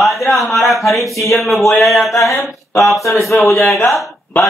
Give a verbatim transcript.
बाजरा हमारा खरीफ सीजन में बोया जाता है, तो ऑप्शन इसमें हो जाएगा